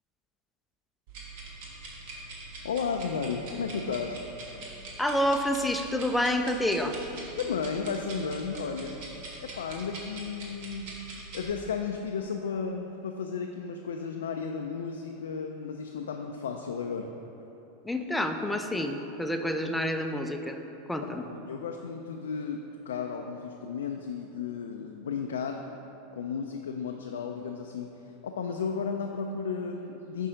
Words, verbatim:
Olá, Rosário, como é que tu estás? Alô, Francisco, tudo bem contigo? Também, vai-se andando, olha. Epá, ando aqui a ver se ganho inspiração para, para fazer aqui umas coisas na área da música, mas isto não está muito fácil agora. Então, como assim? Fazer coisas na área da música? Conta-me. Pá, eu gosto muito de tocar alguns instrumentos e de brincar com música de modo geral, digamos assim. Opa, mas eu agora ando à procura de